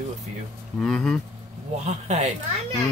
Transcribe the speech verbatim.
Do a few. Mm-hmm. Why? Mm-hmm.